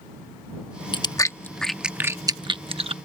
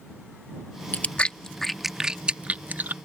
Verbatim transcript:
(no speech)